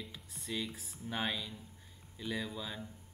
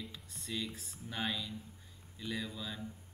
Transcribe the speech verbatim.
six, nine, eleven,